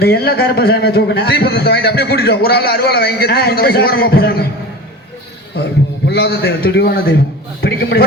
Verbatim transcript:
இந்த எல்லா கருப்பசாமி தூக்குனேன் தீபத்தை வாங்கிட்டு அப்படியே கூட்டிட்டு ஒரு ஆள் அருவாளை வாங்கி ஓரமா போடுறாங்க பொல்லாத தெய்வம் துடிவான தெய்வம் பிடிக்க முடியாது.